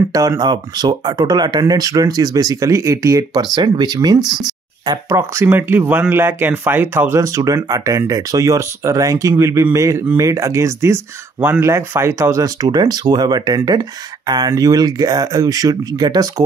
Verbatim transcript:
turn up. So total attended students is basically eighty-eight percent, which means approximately one lakh and five thousand students attended. So your ranking will be made, made against these one lakh five thousand students who have attended, and you will uh, should get a score